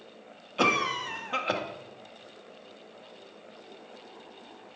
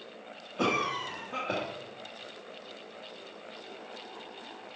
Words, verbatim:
(no speech)